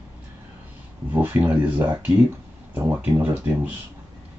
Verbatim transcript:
Vou finalizar aqui. Então aqui nós já temos